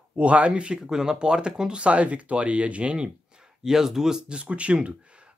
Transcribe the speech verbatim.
O Jaime fica cuidando da porta quando sai a Victoria e a Jenny, e as duas discutindo.